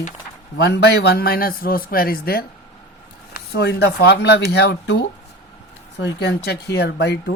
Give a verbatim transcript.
one by one minus rho square is there. So in the formula we have two. So you can check here by two.